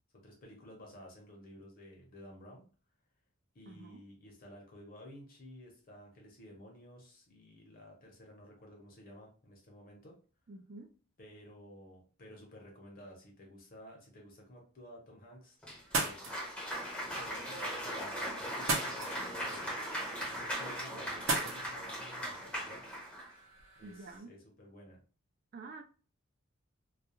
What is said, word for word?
Son tres películas basadas en los libros de, de Dan Brown. Ajá. Y, y está la del Código Da Vinci, está Ángeles y Demonios, y la tercera no recuerdo cómo se llama en este momento, Ujú. pero, pero súper recomendada. Si te gusta, si te gusta cómo actúa Tom Hanks, es Ya. es súper buena. Ah,